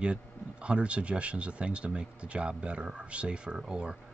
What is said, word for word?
get one hundred suggestions of things to make the job better or safer or